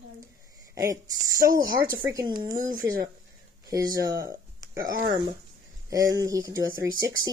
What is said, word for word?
And it's so hard to freaking move his his uh arm. And he can do a three sixty.